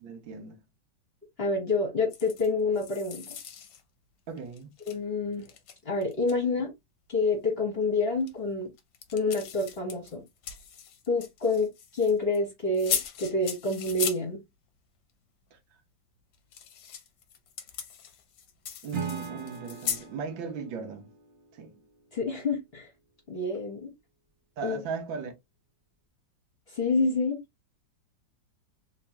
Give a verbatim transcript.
No entiendo. A ver, yo, yo te tengo una pregunta. Ok. Mm, a ver, imagina que te confundieran con, con un actor famoso. ¿Tú con quién crees que, que te confundirían? Mm, muy interesante. Michael B. Jordan. Sí. Sí. Bien. Sa- Y ¿Sabes cuál es? sí, sí, sí.